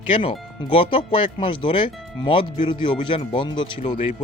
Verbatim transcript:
কেন গত কয়েক মাস ধরে মদ বিরোধী অভিযান বন্ধ ছিল উদয়পুর?